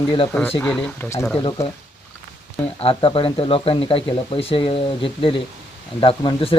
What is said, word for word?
दिला पैसे गेले आणि ते लोक आतापर्यंत लोकांनी काय केलं पैसे घेतलेले डॉक्युमेंट दुसऱ्या